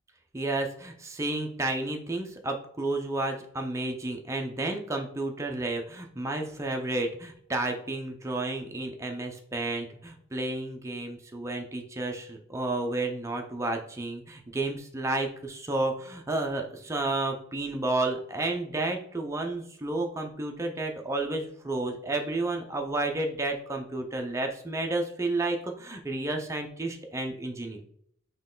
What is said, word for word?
Yes, seeing tiny things up close was amazing. And then computer lab, my favorite, typing, drawing in M S Paint, playing games when teachers uh, were not watching, games like so, uh, so pinball, and that one slow computer that always froze. Everyone avoided that computer. Labs made us feel like real scientists and engineers.